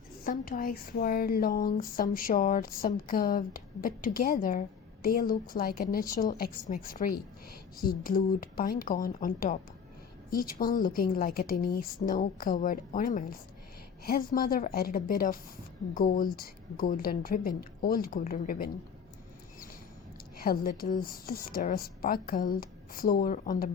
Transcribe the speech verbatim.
Some toys were long, some short, some curved, but together they looked like a natural X-Max tree. He glued pine cone on top, each one looking like a tiny snow-covered ornaments. His mother added a bit of gold, golden ribbon, old golden ribbon. Her little sister sparkled floor on the